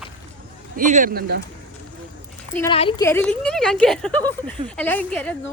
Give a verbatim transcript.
ഈ കയറുന്നുണ്ടോ? നിങ്ങൾ ആരും കയറില്ല, ഇങ്ങനെ ഞാൻ കയറും. എല്ലാവരും കയറുന്നു.